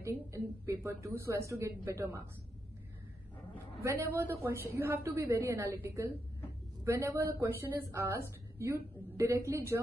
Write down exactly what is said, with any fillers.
in paper two so as to get better marks. Whenever the question, you have to be very analytical. Whenever the question is asked, you directly jump